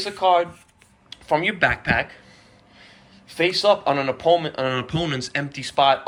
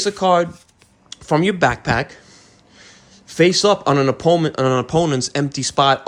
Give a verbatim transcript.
a card from your backpack, face up on an opponent on an opponent's empty spot